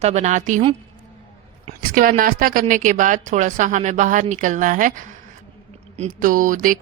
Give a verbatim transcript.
नाश्ता बनाती हूँ। इसके बाद नाश्ता करने के बाद थोड़ा सा हमें बाहर निकलना है, तो देख